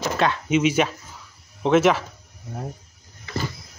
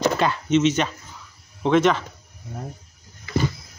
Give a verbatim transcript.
chập cả như video. Ok chưa? Đấy.